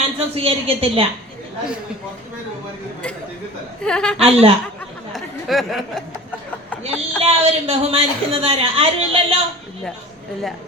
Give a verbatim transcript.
Answer സ്വീകരിക്കത്തില്ല. അല്ല, എല്ലാവരും ബഹുമാനിക്കുന്നതാരാ? ആരും ഇല്ലല്ലോ.